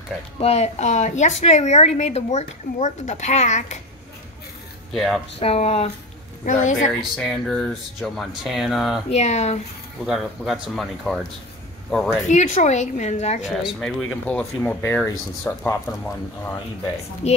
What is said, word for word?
Okay. But uh, yesterday we already made the work work of the pack. Yeah. So uh, we really got Barry Sanders, Joe Montana. Yeah. We got we got some money cards already. A few Troy Aikmans actually. Yeah. So maybe we can pull a few more berries and start popping them on uh, eBay. Yeah.